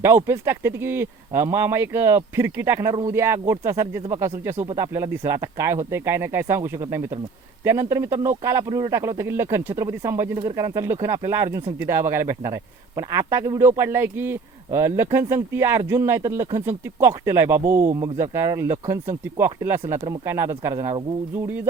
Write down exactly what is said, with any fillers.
डावपेच टाकतात की मामा एक फिरकी टाकणार उद्या गोटचा सर्जेचा बकासूरच्या सोबत आपल्याला दिसला. आता काय होतंय काय नाही काय सांगू शकत नाही मित्रांनो. त्यानंतर मित्रांनो काल आपण व्हिडिओ टाकला होता की लखन छत्रपती संभाजीनगरकरांचा लखन आपल्याला अर्जुन संगती बघायला भेटणार आहे. पण आता व्हिडिओ पडलाय की लखन संगती अर्जुन नाही तर लखन संगती कॉकटेल आहे बाबू. मग जर का लखन संगती कॉकटेल असेल ना तर मग काय नादच करायचं. जोडी